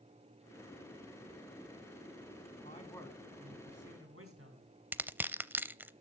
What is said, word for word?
Hard work and the pursuit of wisdom